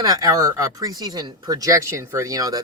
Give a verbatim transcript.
Our uh, preseason projection for, you know, the,